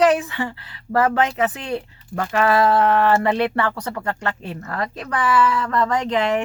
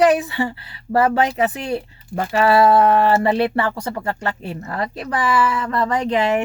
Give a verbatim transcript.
guys, bye-bye kasi baka na-late na ako sa pagka-clock in. Okay ba? Bye-bye guys.